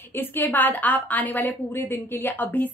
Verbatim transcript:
इसके बाद आप आने वाले पूरे दिन के लिए अभी